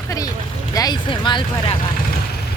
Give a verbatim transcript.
ફરી જાય છે માલ ભરાવા.